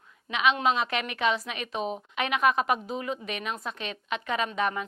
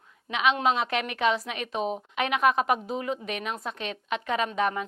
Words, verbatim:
na ang mga chemicals na ito ay nakakapagdulot din ng sakit at karamdaman